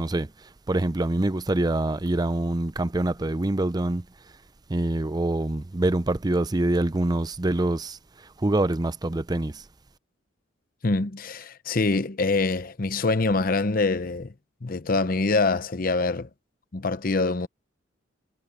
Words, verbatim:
no sé, por ejemplo, a mí me gustaría ir a un campeonato de Wimbledon eh, o ver un partido así de algunos de los jugadores más top de tenis. Mm. Sí, eh, mi sueño más grande de, de toda mi vida sería ver un partido de un